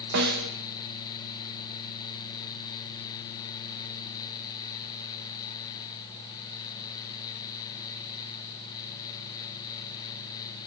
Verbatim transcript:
(no speech)